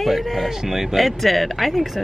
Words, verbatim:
quite personally, but it did. I think so